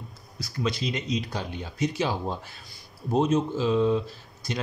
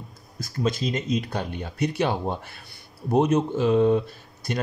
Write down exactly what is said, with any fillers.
इसकी मछली ने ईट कर लिया। फिर क्या हुआ, वो जो थिन